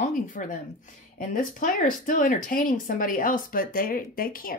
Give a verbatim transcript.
longing for them. And this player is still entertaining somebody else, but they they can't